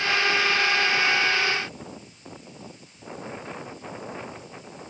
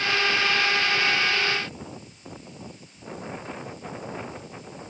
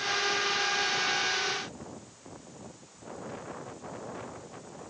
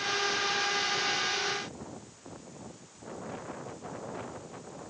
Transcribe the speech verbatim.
(no speech)